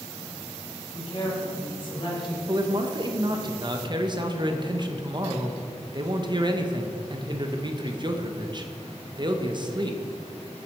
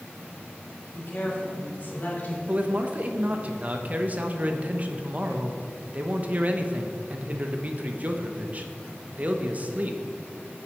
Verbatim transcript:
Be careful, so that people, if Martha Ignatyevna carries out her intention tomorrow, they won't hear anything and hinder Dmitri Fyodorovich. They'll be asleep.